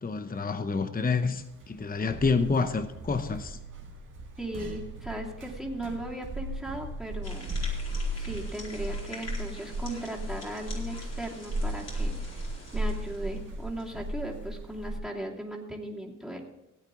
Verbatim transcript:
todo el trabajo que vos tenés y te daría tiempo a hacer tus cosas. Sí, sabes que sí, no lo había pensado, pero sí, tendría que entonces contratar a alguien externo para que me ayude o nos ayude pues con las tareas de mantenimiento de él.